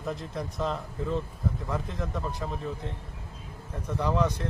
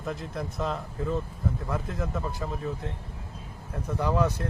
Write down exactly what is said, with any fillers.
आताची त्यांचा विरोध आणि ते भारतीय जनता पक्षामध्ये होते, त्यांचा दावा असेल